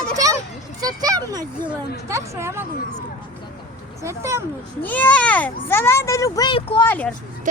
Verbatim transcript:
Це темно зелене, так що я можу. Це темно. Ні, зелений любий колір.